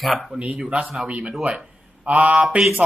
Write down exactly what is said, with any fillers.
ครับวันนี้อยู่ราชนาวีมาด้วยอ่าปีก